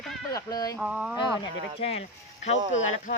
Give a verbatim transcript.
ทั้งเปลือกเลยอ๋อเออเนี่ยเดี๋ยวไปแช่เขาเกลือแล้วทอด